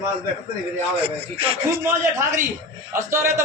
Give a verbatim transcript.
खूब मौज है ठाकरी।